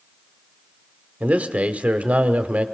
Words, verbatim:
In this stage, there is not enough